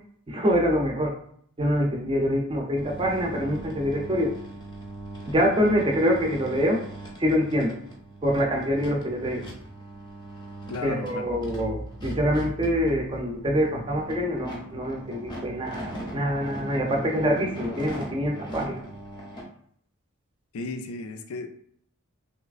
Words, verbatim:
No, era lo mejor. Yo no lo entendía, yo leí como treinta páginas, pero nunca entendí la historia. Ya actualmente creo que si lo leo, sí lo entiendo, por la cantidad de libros que yo leo. Claro. Pero, sinceramente, cuando, desde cuando estaba pequeño no, no lo entendí de nada, nada, nada, nada. Y aparte que es larguísimo, tiene como quinientas páginas. Sí, sí, es que